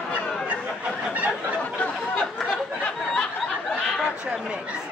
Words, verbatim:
Gotcha mix.